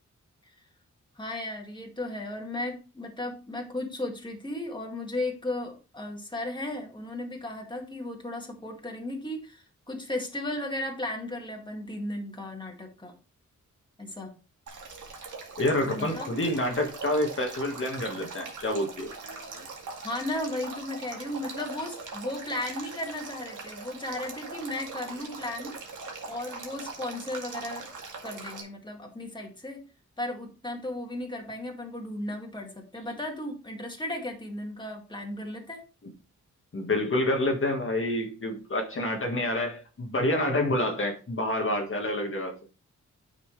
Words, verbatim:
हाँ यार, ये तो है। और मैं मतलब मैं खुद सोच रही थी, और मुझे एक अ, सर है, उन्होंने भी कहा था कि वो थोड़ा सपोर्ट करेंगे कि कुछ फेस्टिवल वगैरह प्लान कर ले अपन, तीन दिन का नाटक का, ऐसा। यार तो अपन बता। खुद ही नाटक का एक फेस्टिवल प्लान कर लेते हैं, क्या बोलती हो? हाँ ना, वही तो मैं कह रही हूँ। मतलब वो वो प्लान नहीं करना चाह रहे थे, वो चाह रहे थे कि मैं कर लूँ प्लान, और वो स्पॉन्सर वगैरह कर देंगे मतलब अपनी साइड से। पर उतना तो वो भी नहीं कर पाएंगे, अपन को ढूंढना भी पड़ सकता है। बता, तू इंटरेस्टेड है क्या? तीन दिन का प्लान कर लेते हैं। बिल्कुल कर लेते हैं भाई, क्यों अच्छे नाटक नहीं आ रहा है, बढ़िया नाटक बुलाते हैं बाहर बाहर से, अलग अलग जगह से।